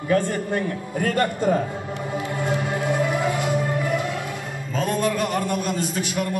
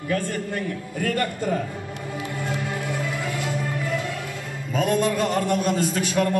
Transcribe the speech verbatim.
газетінің редакторы. Балаларға арналған үздік шығарма